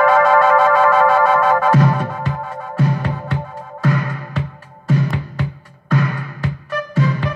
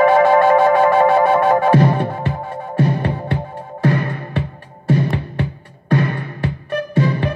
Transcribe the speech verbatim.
(no speech)